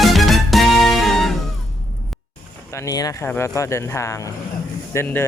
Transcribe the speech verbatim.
ตอนนี้นะครับแล้วก็เดินทางเดินเดิน